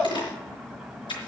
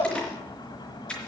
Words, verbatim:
(no speech)